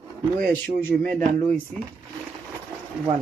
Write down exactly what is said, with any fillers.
L'eau est chaude, je mets dans l'eau ici. Voilà.